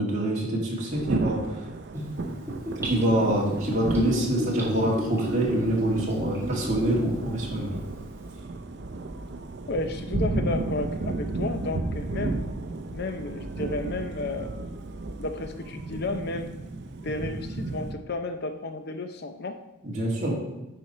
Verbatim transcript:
de réussite et de succès qui va qui va, qui va donner, c'est-à-dire voir un progrès et une évolution euh, personnelle ou professionnelle. Oui, je suis tout à fait d'accord avec toi. Donc, même, même je dirais, même euh, d'après ce que tu dis là, même tes réussites vont te permettre d'apprendre des leçons, non? Bien sûr,